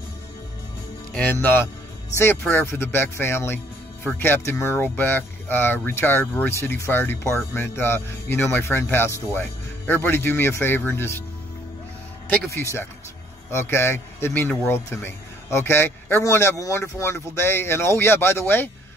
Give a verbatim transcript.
And uh, say a prayer for the Beck family, for Captain Merle Beck, uh, retired Royse City Fire Department. Uh, you know, my friend passed away. Everybody do me a favor and just take a few seconds, okay? It'd mean the world to me, okay? Everyone have a wonderful, wonderful day. And, oh, yeah, by the way,